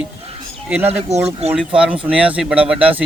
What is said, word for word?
ਇਹਨਾਂ ਦੇ ਕੋਲ ਪੋਲੀ ਫਾਰਮ ਸੁਣਿਆ ਸੀ ਬੜਾ ਵੱਡਾ ਸੀ।